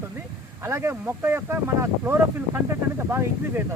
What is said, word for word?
వస్తుంది. అలాగే మొక్క యొక్క మన క్లోరోఫిల్ కంటెంట్ అనేది బాగా ఇంక్రీజ్ అవుతుంది.